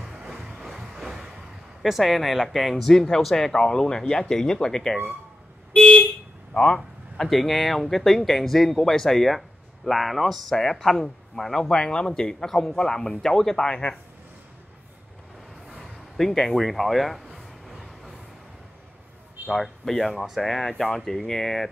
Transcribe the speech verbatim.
Cái xe này là kèn zin theo xe còn luôn nè, giá trị nhất là cái kèn đó. Anh chị nghe không, cái tiếng kèn zin của Bassey á là nó sẽ thanh mà nó vang lắm anh chị, nó không có làm mình chối cái tai ha. Tiếng kèn huyền thoại á. Rồi bây giờ Ngọt sẽ cho anh chị nghe